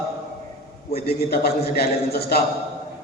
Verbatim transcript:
वैद्यकीय तपासणीसाठी आल्या त्यांचा स्टाफ